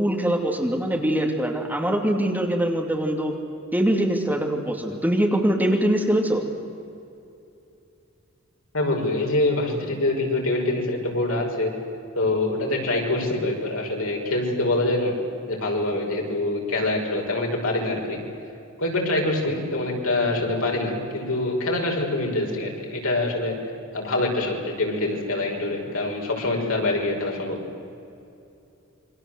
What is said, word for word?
পুল খেলা পছন্দ, মানে বিলিয়ার্ড খেলাটা। আমারও কিন্তু ইনডোর গেমের মধ্যে বন্ধু টেবিল টেনিস খেলাটা খুব পছন্দ। তুমি কি কখনো টেবিল টেনিস খেলেছো? হ্যাঁ বন্ধু, এই যে ভার্সিটিতে কিন্তু টেবিল টেনিসের একটা বোর্ড আছে, তো ওটাতে ট্রাই করছি কয়েকবার। আসলে খেলছি তো বলা যায় না যে ভালোভাবে, যেহেতু খেলা খেলা তেমন একটা পারি না আর কি। কয়েকবার ট্রাই করছি, তেমন একটা আসলে পারি না, কিন্তু খেলাটা আসলে খুব ইন্টারেস্টিং আর কি। এটা আসলে আহ, ভালো একটা শখ টেবিল টেনিস খেলা ইনডোরে, কারণ সবসময় তো তার বাইরে গিয়ে খেলা সম্ভব না।